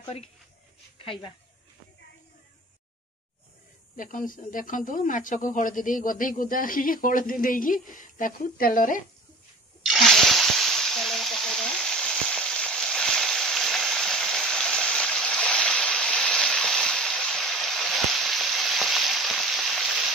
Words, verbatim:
करी खाइबा। देखन देखंतु माछ को हळदी दे गधई गुदा की हळदी देकी ताकू तेल रे तेल रे पकाइबा।